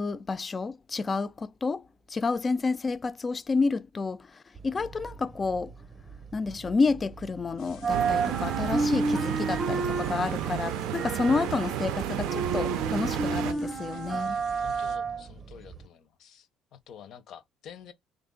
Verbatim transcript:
う場所、違うこと、違う全然生活をしてみると、意外となんかこう、なんでしょう、見えてくるものだったりとか、新しい気づきだったりとかがあるから、なんかその後の生活がちょっと楽しくなるんですよね。本当その通りだと思います。あとはなんか全然